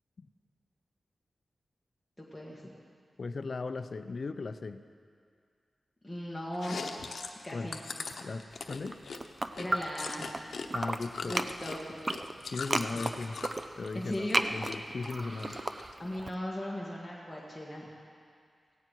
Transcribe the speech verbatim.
Tú puedes. Puede ser la O o la C. Yo digo que la C. No, casi. Bueno, la, ¿vale? Era la Ah, Woodstock. Woodstock. Sí me sonaba ese, pero ¿En dije no. serio? Sí, sí, sí me sonaba. A mí no, solo me suena Coachella.